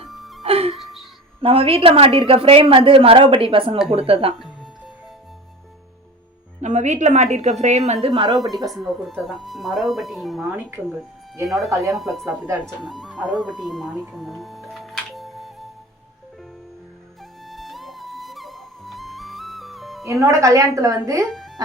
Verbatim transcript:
நம்ம வீட்டில் மாட்டியிருக்க ஃப்ரேம் வந்து மரவப்பட்டி பசங்க கொடுத்ததான். நம்ம வீட்டில் மாட்டியிருக்க ஃப்ரேம் வந்து மரவப்பட்டி பசங்க கொடுத்ததான். மரவப்பட்டி மாணிக்கங்கள். என்னோட கல்யாண ஃப்ளக்ஸில் அப்படி தான் அடிச்சிருந்தாங்க. மரவப்பட்டி மாணிக்கங்கள். என்னோட கல்யாணத்தில் வந்து